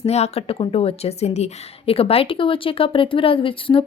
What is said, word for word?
ఆకట్టుకుంటూ వచ్చేసింది. ఇక బయటికి వచ్చాక పృథ్వీరాజ్ విష్ణు